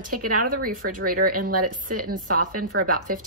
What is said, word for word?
Take it out of the refrigerator and let it sit and soften for about fifteen